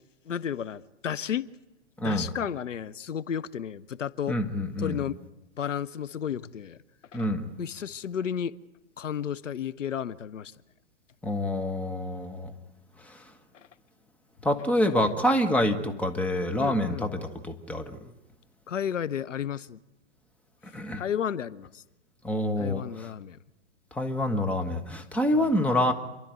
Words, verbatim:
なんていうのかな、だしだし感がねすごく良くてね、豚と鶏のバランスもすごい良くて、うん、久しぶりに感動した家系ラーメン食べましたね。あ、例えば海外とかでラーメン食べたことってある？海外であります。台湾であります。台湾のラーメン。台湾のラーメン。台湾のラ